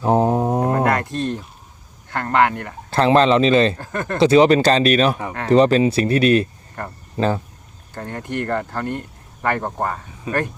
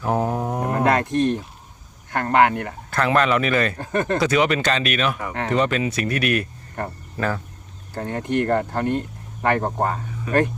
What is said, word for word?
อ๋อแต่มันได้ที่ข้างบ้านนี่แหละข้างบ้านเรานี่เลย ก็ถือว่าเป็นการดีเนาะถือว่าเป็นสิ่งที่ดีครับนะแต่เนื้อที่ก็เท่านี้ไร่กว่าๆเอ้ย